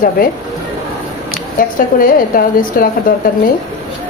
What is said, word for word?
যাবে, এক্সট্রা করে এটা রেস্টে রাখার দরকার নেই।